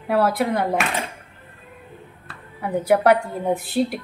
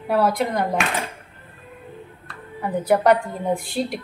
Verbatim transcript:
நம்ம வச்சிருந்தோம்ல அந்த சப்பாத்தி இந்த ஷீட்டுக்கு